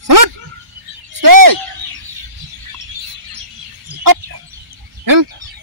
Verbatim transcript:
Sunod. Stay. Up. Hill.